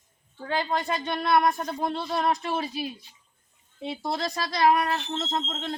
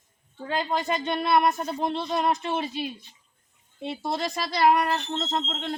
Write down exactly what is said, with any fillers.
তোরাই পয়সার জন্য আমার সাথে বন্ধুত্ব নষ্ট করেছিস। এই তোদের সাথে আমার আর কোনো সম্পর্ক নেই।